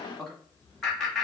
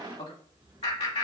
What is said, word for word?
Okay.